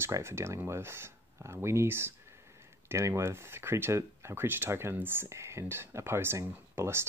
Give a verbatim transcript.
It's great for dealing with uh, weenies, dealing with creature, uh, creature tokens, and opposing ballistas.